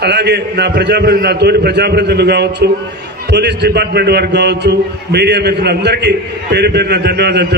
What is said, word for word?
అలాగే నా ప్రజాప్రతినిధులు నా తోటి ప్రజాప్రతినిధులు కావచ్చు, పోలీస్ డిపార్ట్మెంట్ వారికి కావచ్చు, మీడియా మిత్రులందరికీ పేరు పేరున ధన్యవాదాలు.